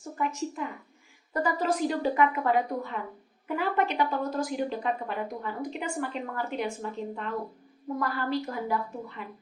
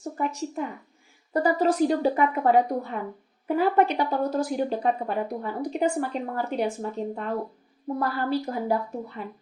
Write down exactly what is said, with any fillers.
sukacita. Tetap terus hidup dekat kepada Tuhan. Kenapa kita perlu terus hidup dekat kepada Tuhan? Untuk kita semakin mengerti dan semakin tahu, memahami kehendak Tuhan.